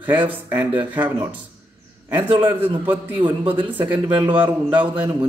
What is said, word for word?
Haves and have notes. ആയിരത്തി തൊള്ളായിരത്തി മുപ്പത്തി ഒൻപതിൽ സെക്കൻഡ് വേൾഡ് വാർ ഉണ്ടാകുന്നതിന് മുൻപ്